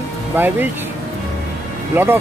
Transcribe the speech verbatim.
by which lot of